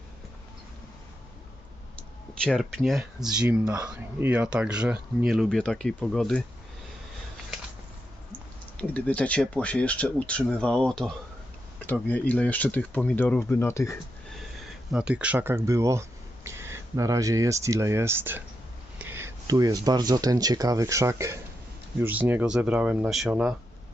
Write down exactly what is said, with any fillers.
cierpnie z zimna i ja także nie lubię takiej pogody. Gdyby te ciepło się jeszcze utrzymywało, to kto wie, ile jeszcze tych pomidorów by na tych, na tych krzakach było. Na razie jest ile jest. Tu jest bardzo ten ciekawy krzak. Już z niego zebrałem nasiona.